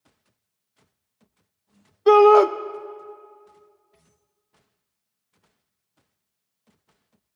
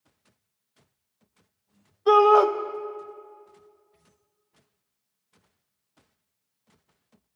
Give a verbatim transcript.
Philip!